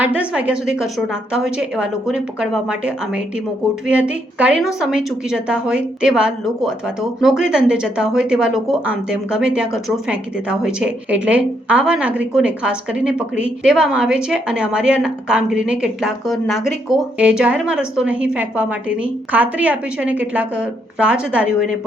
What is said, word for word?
આઠ દસ વાગ્યા સુધી કચરો નાખતા હોય છે એવા લોકોને પકડવા માટે અમે ટીમો ગોઠવી હતી. ગાડીનો સમય ચૂકી જતા હોય તેવા લોકો અથવા તો નોકરી ધંધે જતા હોય તેવા લોકો આમ તેમ ગમે ત્યાં કચરો ફેંકી દેતા હોય છે. એટલે આવા નાગરિકોને ખાસ કરીને પકડી દેવામાં આવે છે અને અમારી આ કામગીરીને કેટલાક નાગરિકો એ જાહેરમાં રસ્તો નહીં ફેંકવા માટેની ખાતરી આપી છે અને કેટલાક રાજદારીઓને